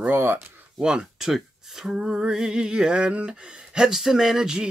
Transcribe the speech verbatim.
Right, one, two, three, and have some energy.